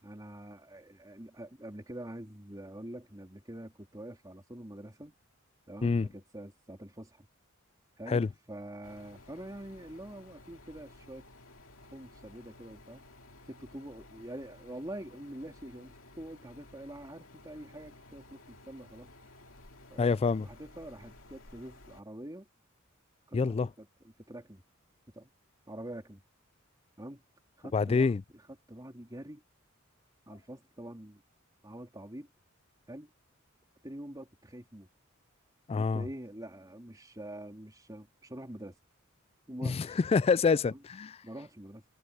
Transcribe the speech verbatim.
انا قبل كده انا عايز اقول لك ان قبل كده كنت واقف على سور المدرسه. تمام، دي امم. كانت ساعه ساعة الفسحه. حلو. حلو. ف... فانا يعني اللي هو واقفين كده شويه قوم متشردة كده وبتاع. سبت طوبة، يعني والله من لا شيء يعني، سبت طوبة قلت حاططها، لا عارف انت أي حاجة كده في نص السلة خلاص. ايوه آه، فاهمك. حاططها راحت جت تدوس عربية. كانت يلا. كانت كانت راكنة. كانت عربية راكنة. تمام. خدت وبعدين؟ بعض خدت بعضي جري على الفصل طبعا. عملت عبيط. حلو. تاني يوم بقى كنت خايف موت. قلت اه. ايه، لا مش مش مش هروح المدرسة. وما رحتش. اساسا. تمام. ما رحتش المدرسة.